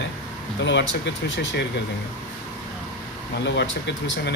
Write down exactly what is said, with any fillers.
तो मैं व्हाट्सएप के थ्रू से शेयर कर देंगे। मान लो व्हाट्सएप के थ्रू से मैंने